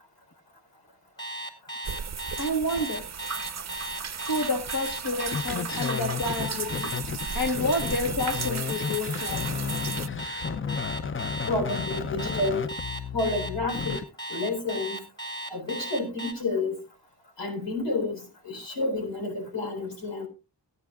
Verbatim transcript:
I wonder who the first students on another planet would be, and what their classrooms would look like. Probably digital, holographic lessons, uh, virtual teachers, and windows showing another planet's lamp.